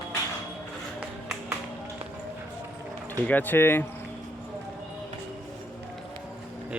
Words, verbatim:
ঠিক আছে।